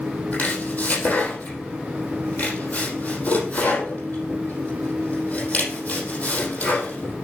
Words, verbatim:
(no speech)